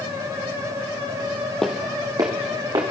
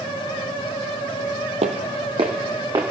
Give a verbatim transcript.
(no speech)